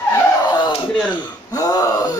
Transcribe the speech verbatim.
ഇതിന്